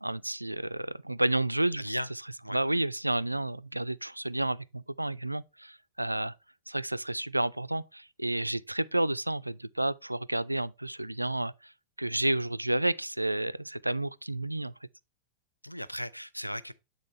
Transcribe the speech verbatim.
un petit, heu, compagnon de jeu, du Un coup, lien, ça serait ouais. bah, oui, aussi un lien, garder toujours ce lien avec mon copain également. Heu, c'est vrai que ça serait super important et j'ai très peur de ça, en fait, de pas pouvoir garder un peu ce lien, heu, que j'ai aujourd'hui avec, c'est cet amour qui nous lie, en fait. Oui, après, c'est vrai que